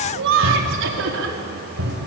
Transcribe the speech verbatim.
What?